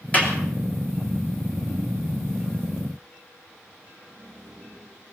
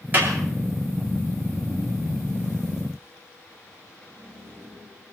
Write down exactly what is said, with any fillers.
(no speech)